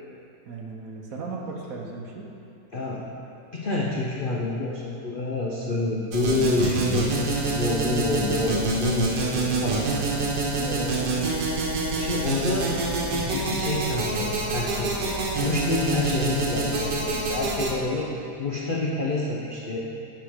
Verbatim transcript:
Aynen öyle. Sen anlatmak ister misin bir şey? Ya, bir tane türkü vardı biliyor musun? Burası kuşun yoluymuş falan. Şimdi orada şey sanki, hani Muş'ta bir tane şey var. Alkoholü Muş'ta bir kale satmıştı.